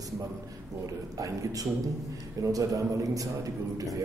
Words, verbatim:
Man wurde eingezogen in unserer damaligen Zeit, die berühmte